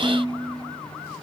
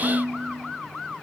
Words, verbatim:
(no speech)